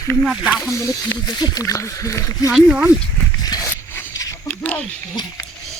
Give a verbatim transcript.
তোমার দাখন বলে খুঁজে দেখে খুঁজে দেখে আমি অন